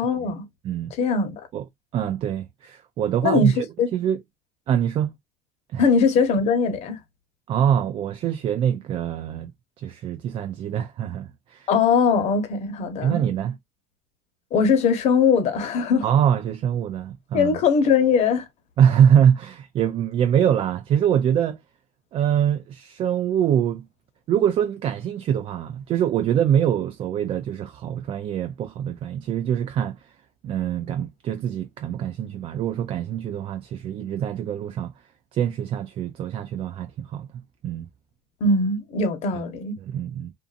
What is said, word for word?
哦，嗯，这样的。我嗯对我的话，那你是学，我觉得其实啊，你说。那你是学什么专业的呀？哦，我是学那个就是计算机的。哦，OK，好哎，那的。你呢？我是学生物的，哦，学生物的，嗯。天坑专业。也也没有啦。其实我觉得，嗯、生物，如果说你感兴趣的话，就是我觉得没有所谓的就是好专业不好的专业，其实就是看，嗯、感就自己感不感兴趣吧。如果说感兴趣的话，其实一直在这个路上坚持下去、走下去的话，还挺好的。嗯，嗯，有道理。嗯嗯嗯。